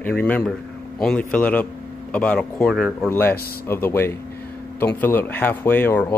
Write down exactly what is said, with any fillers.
And remember, only fill it up about a quarter or less of the way. Don't fill it halfway or all